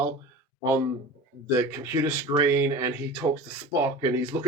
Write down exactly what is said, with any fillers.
on the computer screen, and he talks to Spock, and he's looking